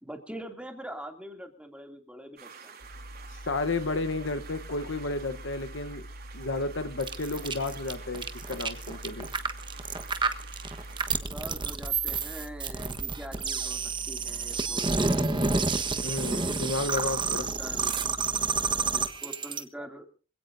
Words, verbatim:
बच्चे ही डरते हैं, फिर आदमी भी डरते हैं, बड़े भी बड़े भी डरते हैं? सारे बड़े नहीं डरते, कोई कोई बड़े डरते हैं, लेकिन ज्यादातर बच्चे लोग उदास हो जाते हैं इस चीज का नाम सुन के भी। उदास हो जाते हैं कि क्या चीज हो सकती है, तो दिमाग लगाओ थोड़ा सा, इसको सुनकर